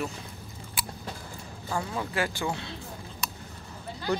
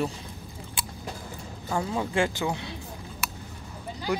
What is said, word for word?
I'ma get to.